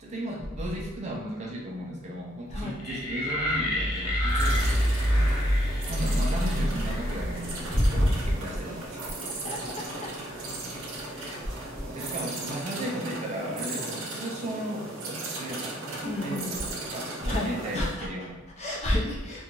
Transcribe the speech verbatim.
ちょっと今同時に聞くのは難しいと思うんですけども、本当にぜひ映像の意味でまだ学んでるのかくらいの人を聞き出してたんです。でしかも話が出たらあれです通称の大体